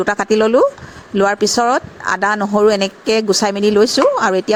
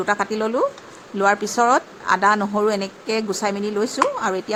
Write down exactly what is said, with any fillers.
দুটা কাটি ললো লোৱাৰ পিছত আদা নহৰু এনেকৈ গুচাই মেলি লৈছোঁ আৰু এতিয়া